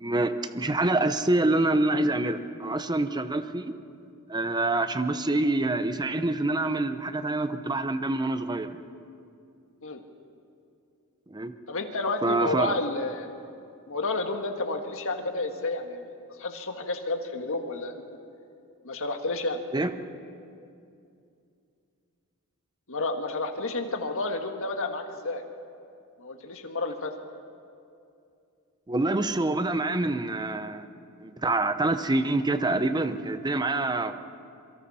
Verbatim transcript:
ما مش الحاجه الاساسيه اللي انا اللي انا عايز اعملها، انا اصلا شغال فيه آه عشان بس ايه يساعدني في ان انا اعمل حاجه تانيه انا كنت بحلم بيها من وانا صغير. مم. فاهم؟ طب انت ف... دلوقتي ف... موضوع ال- موضوع الهدوم ده انت ما قلتليش يعني بدأ ازاي؟ يعني صحيت الصبح كده اشتغلت في الهدوم ولا ما شرحتليش يعني؟ ايه ما ر- ما شرحتليش انت موضوع الهدوم ده بدأ معاك ازاي؟ ما قلتليش المرة اللي فاتت. والله بص، هو بدأ معايا من آه، من بتاع ثلاث سنين كده تقريبا. كانت الدنيا معايا